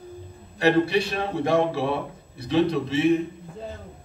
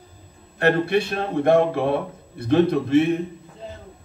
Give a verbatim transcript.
education without God is going to be